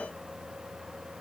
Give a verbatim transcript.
(no speech)